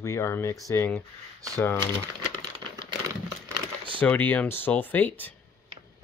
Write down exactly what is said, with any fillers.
We are mixing some sodium sulfate